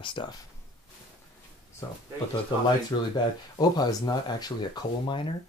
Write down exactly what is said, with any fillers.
stuff. So, but the, the light's really bad. Opa is not actually a coal miner.